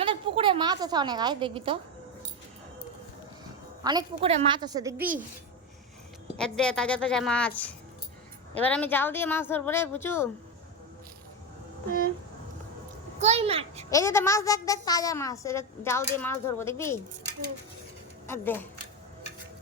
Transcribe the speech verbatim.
অনেক পুকুরে মাছ আছে অনেক, আয় দেখবি তো, অনেক পুকুরে মাছ আছে দেখবি, এর দে তাজা তাজা মাছ। এবার আমি জাল দিয়ে মাছ ধরবো রে বুঝু। কই মাছ? এই যে মাছ দেখ দেখ তাজা মাছ, জাল দিয়ে মাছ ধরবো দেখবি। আর দে